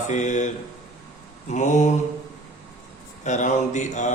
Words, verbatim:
फिर moon around the earth